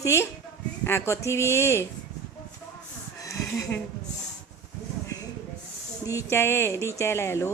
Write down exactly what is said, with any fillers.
สิอ่ะกดทีวีดีใจดีใจแหละลูก